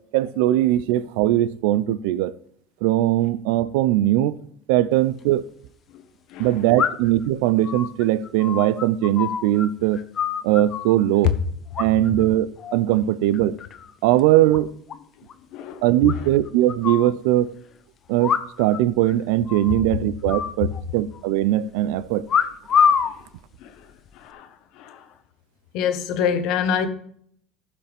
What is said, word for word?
can slowly reshape how you respond to trigger from uh, from new patterns. uh, but that initial foundation still explain why some changes feels uh, uh, so low and uh, uncomfortable. Our early years give us a, a starting point, and changing that requires persistence, awareness, and effort. Yes, right. And I